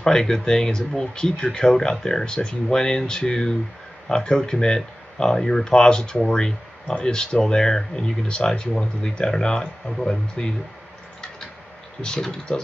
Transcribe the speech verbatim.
probably a good thing is it will keep your code out there. So if you went into uh, code commit, uh, your repository uh, is still there, and you can decide if you want to delete that or not. I'll go ahead and delete it just so that it doesn't